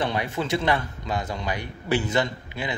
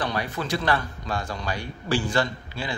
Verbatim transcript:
Dòng máy full chức năng và dòng máy bình dân, nghĩa là